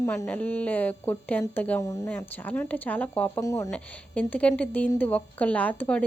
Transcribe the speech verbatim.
మండలు కొట్టేంతగా ఉన్నాయి. చాలా అంటే చాలా కోపంగా ఉన్నాయి. ఎందుకంటే దీనిది ఒక్క లాత పడి